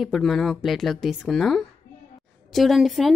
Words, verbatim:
ఇప్పుడు మనం ఒక ప్లేట్లోకి తీసుకుందాం. చూడండి ఫ్రెండ్స్,